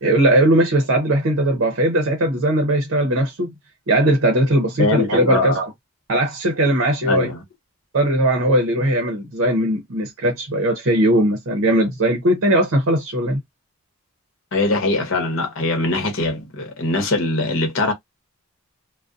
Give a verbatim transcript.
يقول لا، هيقول له ماشي بس عدل واحدين تلاته اربعه، فيبدا ساعتها الديزاينر بقى يشتغل بنفسه، يعدل التعديلات البسيطه اللي فهمتك. بتلاقيها اه الكاستم، اه. على عكس الشركه اللي معاش اي اي. ايوه. اضطر طبعا هو اللي يروح يعمل ديزاين من من سكراتش بقى، يقعد فيها يوم مثلا بيعمل الديزاين، يكون التاني اصلا خلص الشغلانه. هي دي حقيقة فعلا. لا هي من ناحية هي ب- الناس اللي اللي بتعرف